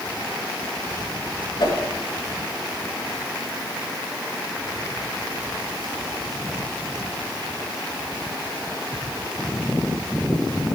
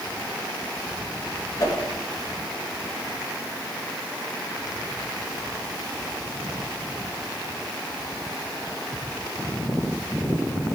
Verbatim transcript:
(no speech)